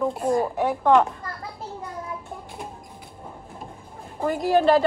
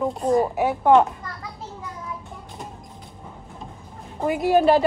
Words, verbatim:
Buku Eko. Kuwi iki yo ndak